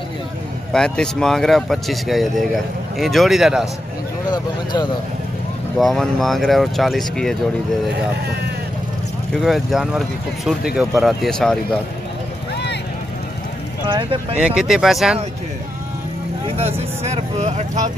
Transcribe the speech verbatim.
पैंतीस मांग रहा, पच्चीस का ये देगा। ये जोड़ी दा दास बावन मांग रहा है और चालीस की ये जोड़ी दे देगा आपको, क्योंकि जानवर की खूबसूरती के ऊपर आती है सारी बात। ये कितने पैसे हैं? सिर्फ